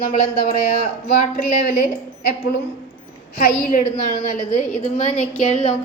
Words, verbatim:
നമ്മളെന്താ പറയുക, water level എപ്പോഴും ഹൈയിലിടുന്നതാണ് നല്ലത്. ഇതുമ്മ ഞെക്കിയാൽ നമുക്ക്